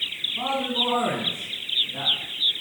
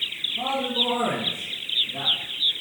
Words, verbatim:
Father Lawrence. Yeah.